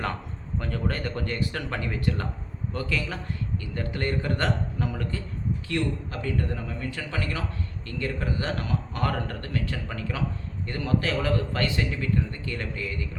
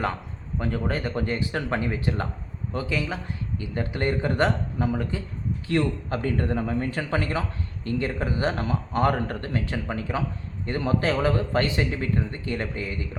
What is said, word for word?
கொஞ்சம் கூட இதை கொஞ்சம் எக்ஸ்டெண்ட் பண்ணி வச்சிடலாம். ஓகேங்களா? இந்த இடத்துல இருக்கிறதா நம்மளுக்கு Q அப்படின்றத நம்ம மென்ஷன் பண்ணிக்கிறோம். இங்கே இருக்கிறது தான் நம்ம ஆர்ன்றது மென்ஷன் பண்ணிக்கிறோம். இது மொத்தம் எவ்வளவு ஃபைவ் சென்டிமீட்டர் கீழே இப்படி எழுதிக்கிறோம்.